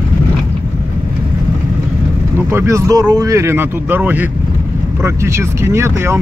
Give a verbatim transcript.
Ну, по бездору уверенно, тут дороги практически нет. Я вам